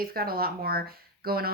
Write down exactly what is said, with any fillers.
They've got a lot more going on